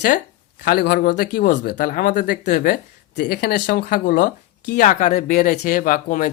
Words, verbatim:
খালি ঘরগুলোতে কি বসবে। তাহলে আমাদের দেখতে হবে যে এখানে সংখ্যাগুলো কি আকারে বেড়েছে বা কমেছে।